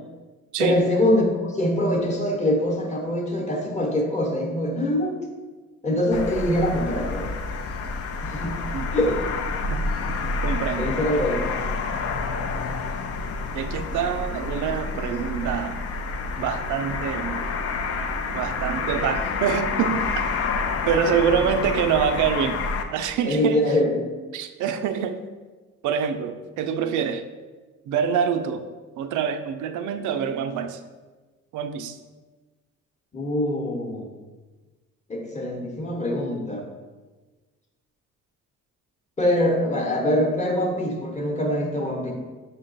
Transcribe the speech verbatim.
En el Sí, segundo, es como si es provechoso de que le puedo sacar provecho de casi cualquier cosa, y es como que, ¡ah! Entonces elige la primera, pues. comprendo. Esa era la idea. Y aquí está una pregunta bastante, bastante vaga, pero seguramente que no va a caer bien. Así que, por ejemplo, ¿qué tú prefieres? ¿Ver Naruto otra vez completamente o ver One Piece? One Piece. Uh, excelentísima pregunta. Pero, a ver, ver One Piece, porque nunca me he visto One Piece.